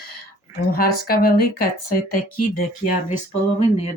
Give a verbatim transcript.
Болгарська велика – це такий, як я дві з половиною